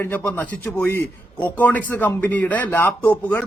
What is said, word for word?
കഴിഞ്ഞപ്പോൾ നശിച്ചുപോയി. കൊക്കോണിക്സ് കമ്പനിയുടെ ലാപ്ടോപ്പുകൾ